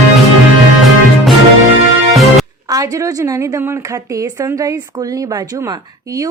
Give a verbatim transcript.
આજરોજ નાની દમણ ખાતે સનરાઈઝ સ્કૂલની બાજુમાં યુ